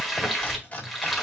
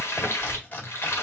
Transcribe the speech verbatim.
(no speech)